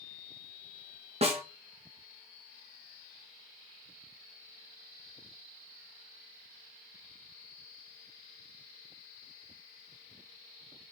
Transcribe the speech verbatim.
(no speech)